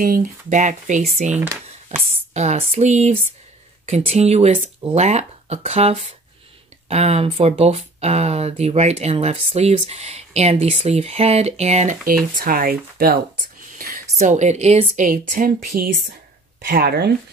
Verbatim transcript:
back facing uh, uh, sleeves, continuous lap, a cuff um, for both uh, the right and left sleeves, and the sleeve head, and a tie belt. So it is a ten piece pattern.